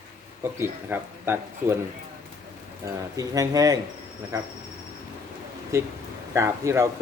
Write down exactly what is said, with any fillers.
ก็กรีดนะครับตัดส่วนที่แห้งๆนะครับที่กาบที่เรา